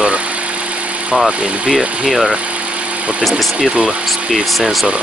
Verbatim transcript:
part in here. What is this idle speed sensor